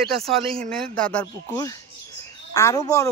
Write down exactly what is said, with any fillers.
এটা সলিহিনের দাদার পুকুর, আরো বড়